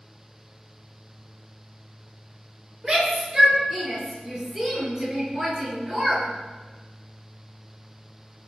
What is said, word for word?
Mister Enos, you seem to be pointing north.